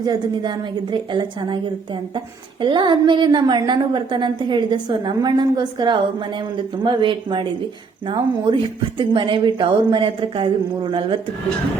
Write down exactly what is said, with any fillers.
ಅದು ನಿಧಾನವಾಗಿದ್ರೆ ಎಲ್ಲ ಚೆನ್ನಾಗಿರುತ್ತೆ ಅಂತ. ಎಲ್ಲ ಆದ್ಮೇಲೆ ನಮ್ಮ ಅಣ್ಣನೂ ಬರ್ತಾನಂತ ಹೇಳಿದೆ. ಸೊ ನಮ್ಮ ಅಣ್ಣನಿಗೋಸ್ಕರ ಅವ್ರ ಮನೆ ಮುಂದೆ ತುಂಬಾ ವೇಟ್ ಮಾಡಿದ್ವಿ. ನಾವು ಮೂರು ಇಪ್ಪತ್ತಿಗೆ ಮನೆ ಬಿಟ್ಟು ಅವ್ರ ಮನೆ ಹತ್ರ ಕಾಯ್ದು ಮೂರು ನಲ್ವತ್ತಕ್ಕೆ ಬಿಟ್ಟು